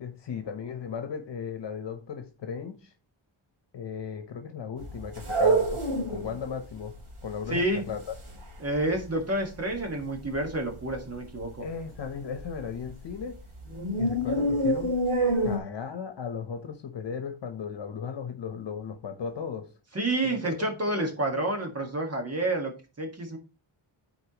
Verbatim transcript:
Eh, Sí, también es de Marvel. Eh, la de Doctor Strange, eh, creo que es la última que sacaron con, con Wanda Maximoff, con la Bruja Sí, Escarlata. eh, es Doctor Strange en el multiverso de locura, si no me equivoco. Esa misma, esa me la vi en cine y recuerdo que hicieron cagada a los otros superhéroes cuando la bruja los, los, los, los mató a todos. Sí, se echó todo el escuadrón, el profesor Javier, lo que X.